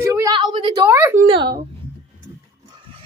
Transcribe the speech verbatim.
Should we not open the door? No.